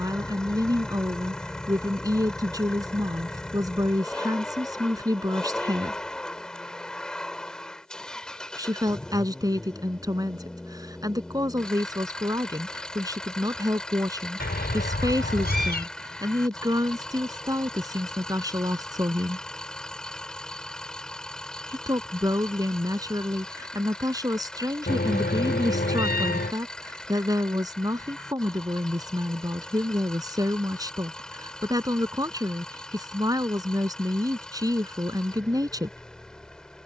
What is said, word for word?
and leaning over, with an ear to Julie's mouth, was Barry's fancy, smoothly brushed hair. She felt agitated and tormented, and the cause of this was Corrigan, whom she could not help watching. His face looked red, and he had grown still stouter since Natasha last saw him. He talked boldly and naturally, and Natasha was strangely and agreeably struck by the fact that there was nothing formidable in this man about whom there was so much talk, but that on the contrary, his smile was most naive, cheerful, and good-natured.